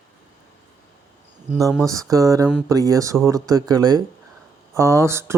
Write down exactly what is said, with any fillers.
നമസ്കാരം പ്രിയ സുഹൃത്തുക്കളെ, ആസ്ട്രോ